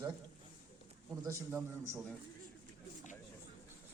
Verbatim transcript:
Bunu da şimdiden duyurmuş olayım.